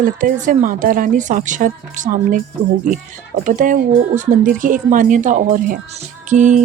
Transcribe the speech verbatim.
लगता है जैसे माता रानी साक्षात सामने होगी। और पता है वो उस मंदिर की एक मान्यता और है कि